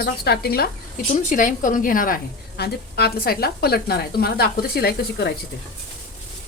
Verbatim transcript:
आता स्टार्टिंगला इथून शिलाई करून घेणार आहे आणि आतल्या साईडला पलटणार आहे. तुम्हाला दाखवते शिलाई कशी करायची ते.